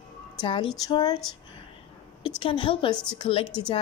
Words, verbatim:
Tally chart. It can help us to collect the data